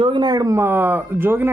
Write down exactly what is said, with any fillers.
జోగినాయుడు మా జోగినాయుడు